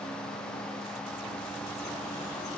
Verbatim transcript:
(no speech)